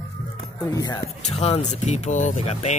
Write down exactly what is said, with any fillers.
We have tons of people. They got bands.